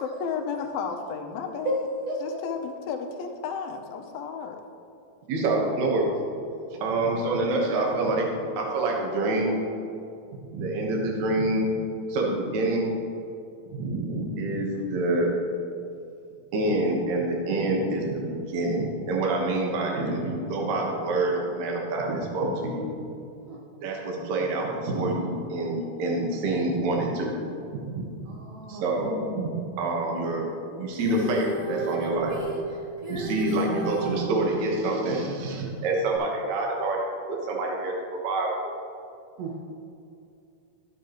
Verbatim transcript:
For perimenopause thing, my bad. Just tell me, tell me ten times. I'm sorry. You start, no worries. Um, so in a nutshell, I feel like I feel like a dream. The end of the dream, so the beginning is the end, and the end is the beginning. And what I mean by it is when you go by the word of the man of God that spoke to you, that's what's played out before you in in scenes one and two. So um, you're, you see the favor that's on your life. You see, like, you go to the store to get something, and somebody, God has already put somebody there to provide.